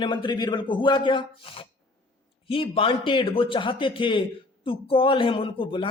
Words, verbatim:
मंत्री बीरबल को हुआ क्या? ही वांटेड, वो चाहते थे, टू कॉल हिम, उनको बुला